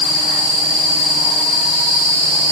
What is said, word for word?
(no speech)